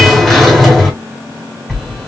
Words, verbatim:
(no speech)